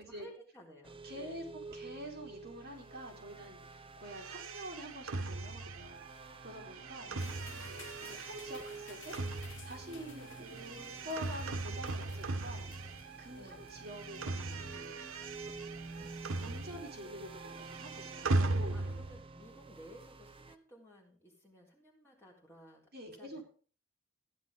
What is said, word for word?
이제 활기차네요. 계속 계속 이동을 하니까 저희는 거의 한 삼 개월에 한 번씩 이동을 하거든요. 그러다 보니까 한 지역 갔을 때 다시 서울하는 고정이 없으니까 그 한 지역에서 온전히 즐기는 걸 하고 있어요. 아, 그러면 미국 내에서도 삼 년 동안 있으면 삼 년마다 돌아 네, 계속